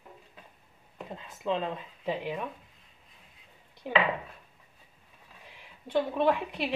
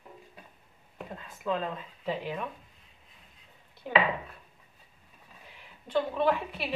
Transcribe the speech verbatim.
كنحصلوا على واحد الدائره كيما هكا. نتوما كل واحد كيدير